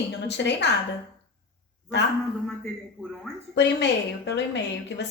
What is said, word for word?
Eu não tirei nada. Tá? Você mandou material por onde? Por e-mail, pelo e-mail que você